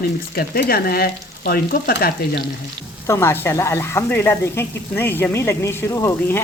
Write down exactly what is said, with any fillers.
Mix करते जाना है और इनको पकाते जाना है। तो माशाल्लाह अल्हम्दुलिल्लाह देखें कितने यमी लगनी शुरू हो गई हैं।